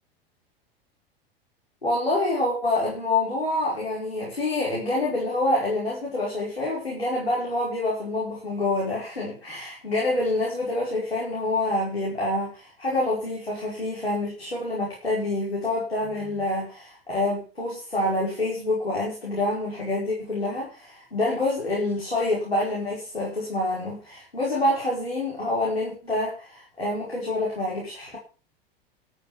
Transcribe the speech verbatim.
والله هو الموضوع يعني في الجانب اللي هو اللي الناس بتبقى شايفاه، وفي الجانب بقى اللي هو بيبقى في المطبخ من جوه ده. الجانب اللي الناس بتبقى شايفاه ان هو بيبقى حاجة لطيفة خفيفة، مش شغل مكتبي بتقعد تعمل آه، بوست على الفيسبوك وانستجرام والحاجات دي كلها. ده الجزء الشيق بقى اللي الناس تسمع عنه. الجزء بقى الحزين هو ان انت آه، ممكن شغلك ما يعجبش